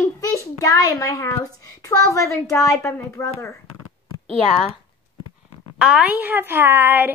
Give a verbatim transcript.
Fish die in my house. Twelve other died by my brother. Yeah. I have had